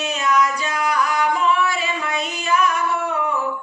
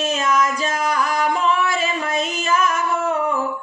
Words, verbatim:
आजा मोर मैया हो